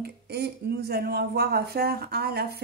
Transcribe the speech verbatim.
Et nous allons avoir affaire à la